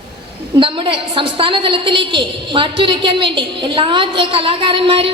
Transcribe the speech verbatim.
നമ്മുടെ സംസ്ഥാന തലത്തിലേക്ക് മാറ്റുരയ്ക്കാൻ വേണ്ടി എല്ലാ കലാകാരന്മാരും